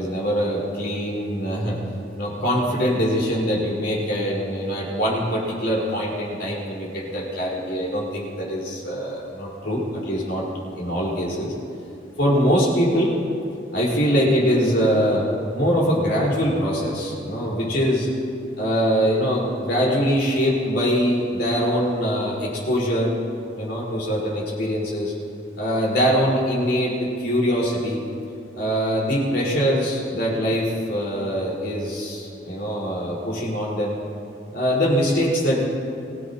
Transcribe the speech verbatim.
It's never a clean, uh, you know, confident decision that you make at, you know, at one particular point in time when you get that clarity. I don't think that is uh, not true, at least not in all cases. For most people, I feel like it is uh, more of a gradual process, you know, which is uh, you know gradually shaped by their own uh, exposure, you know, to certain experiences, uh, their own innate curiosity. Uh, the pressures that life uh, is, you know, uh, pushing on them, uh, the mistakes that